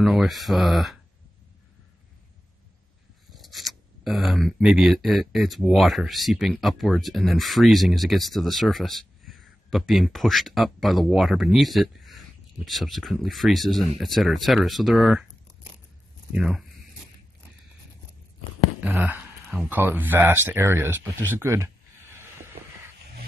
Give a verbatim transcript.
I don't know if uh, um, maybe it, it, it's water seeping upwards and then freezing as it gets to the surface, but being pushed up by the water beneath it, which subsequently freezes, and et cetera, et cetera. So there are, you know, uh, I won't call it vast areas, but there's a good